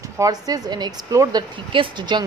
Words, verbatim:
horses and explored the thickest jungle.